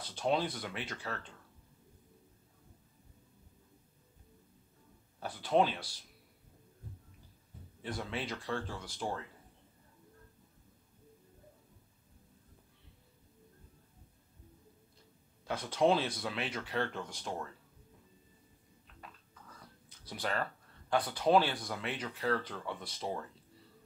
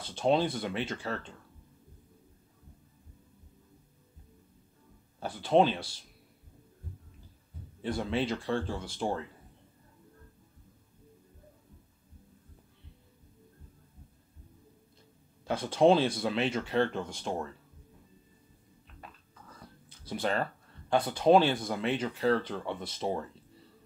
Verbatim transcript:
So Tollians is a major character. Antonius is a major character of the story. Antonius is a major character of the story. Some say, Antonius is a major character of the story.